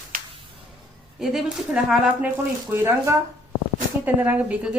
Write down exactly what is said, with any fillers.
ਇਹਦੇ ਵਿੱਚ ਫਿਲਹਾਲ ਆਪਣੇ ਕੋਲ ਇੱਕੋ ਹੀ ਰੰਗ ਆ, ਕਿਉਂਕਿ ਤਿੰਨ ਰੰਗ ਵਿਕ ਗਏ।